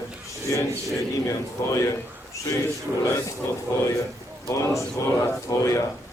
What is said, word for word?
Święć się imię Twoje, przyjdź królestwo Twoje, bądź wola Twoja,